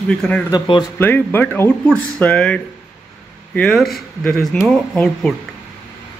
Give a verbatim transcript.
We connected the power supply, but output side here there is no output.